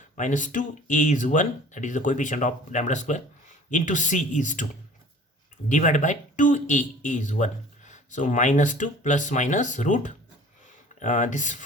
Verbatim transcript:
minus two, A is one, that is the coefficient of lambda square, into C is two, divided by two A, A is one. So minus two plus minus root, uh, this